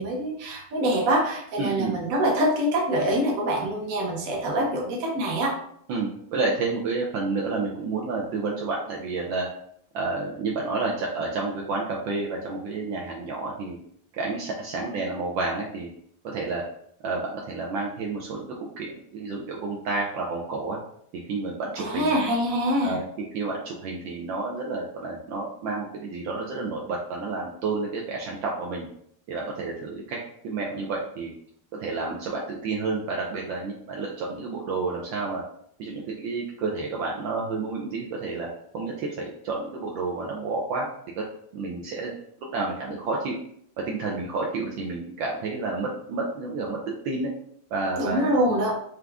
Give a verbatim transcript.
mới mới đẹp á, cho Ừm, nên là ừm. mình rất là thích cái cách gợi ý này của bạn luôn nha, mình sẽ thử áp dụng cái cách này á. Ừm, với lại thêm một cái phần nữa là mình cũng muốn là tư vấn cho bạn, tại vì là, ờ, như bạn nói là ch ở trong một cái quán cà phê và trong một cái nhà hàng nhỏ thì cái ánh xạ sáng đèn là màu vàng ấy, thì có thể là, ờ, bạn có thể là mang thêm một số những cái phụ kiện, ví dụ kiểu bông tai hoặc là vòng cổ ấy, thì khi mà bạn chụp hình À, hay ờ, ha! khi khi mà bạn chụp hình thì nó rất là, gọi là, nó mang một cái gì đó nó rất là nổi bật và nó làm tôn lên cái vẻ sang trọng của mình. Thì bạn có thể thử cái cách cái mẹo như vậy thì có thể làm cho bạn tự tin hơn và đặc biệt là những bạn lựa chọn những cái bộ đồ làm sao mà ví dụ như cái cái cơ thể của bạn nó hơi mũm mĩm tí, có thể là không nhất thiết phải chọn những cái bộ đồ mà nó bó quá, thì có mình sẽ lúc nào mình cảm thấy khó chịu và tinh thần mình khó chịu thì mình cảm thấy là mất mất giống kiểu mất tự tin ấy. Và Đúng và luôn rồi đó.